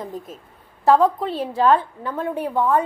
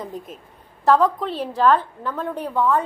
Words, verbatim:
நம்பிக்கை. தவக்குல் என்றால் நம்மளுடைய வாழ்